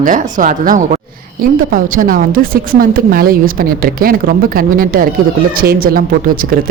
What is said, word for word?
So அதுதான் உங்கள் இந்த பவுச்சை நான் வந்து சிக்ஸ் மந்த்துக்கு மேலே யூஸ் பண்ணிகிட்ருக்கேன். எனக்கு ரொம்ப கன்வீனியண்ட்டாக இருக்குது இதுக்குள்ளே சேஞ்ச் எல்லாம் போட்டு வச்சுக்கிறது.